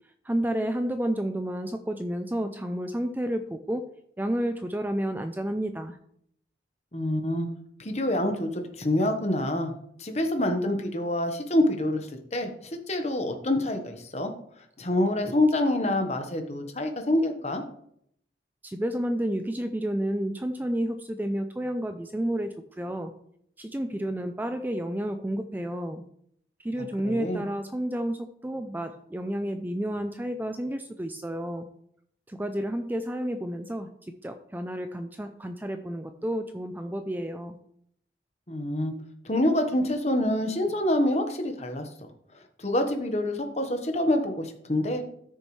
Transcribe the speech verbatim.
한 달에 한두 번 정도만 섞어주면서 작물 상태를 보고 양을 조절하면 안전합니다. 음, 비료 양 조절이 중요하구나. 집에서 만든 비료와 시중 비료를 쓸 때 실제로 어떤 차이가 있어? 작물의 성장이나 맛에도 차이가 생길까? 집에서 만든 유기질 비료는 천천히 흡수되며 토양과 미생물에 좋고요. 시중 비료는 빠르게 영양을 공급해요. 비료 아, 종류에 그래. 따라 성장 속도, 맛, 영양에 미묘한 차이가 생길 수도 있어요. 두 가지를 함께 사용해 보면서 직접 변화를 관찰해 보는 것도 좋은 방법이에요. 음, 동료가 준 채소는 신선함이 확실히 달랐어. 두 가지 비료를 섞어서 실험해 보고 싶은데